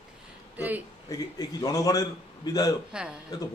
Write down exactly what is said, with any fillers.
এই কি জনগণের বিধায়ক? হ্যাঁ।